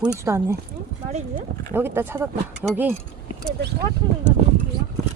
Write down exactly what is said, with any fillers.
보이지도 않네. 응? 말해줘요? 여기 있다, 찾았다. 여기. 네, 네, 저 같은 건 가져올게요.